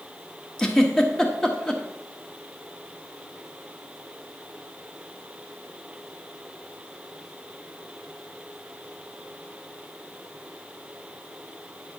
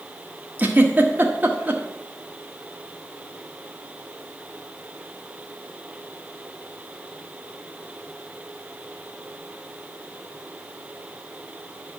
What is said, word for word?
(no speech)